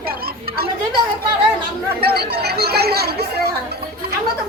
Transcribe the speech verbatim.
আমরা যেভাবে পারেন আমরা আমরা তো